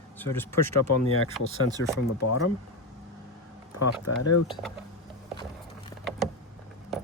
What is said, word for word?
So I just pushed up on the actual sensor from the bottom, pop that out.